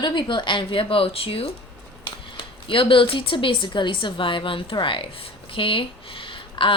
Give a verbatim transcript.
do people envy about you? Your ability to basically survive and thrive. Okay,